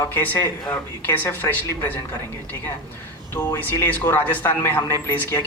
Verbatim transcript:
कैसे कैसे freshly present करेंगे, ठीक है। तो इसीलिए इसको राजस्थान में हमने प्लेस किया